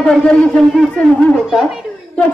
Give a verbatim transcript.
Burger ये junk food से नहीं होता।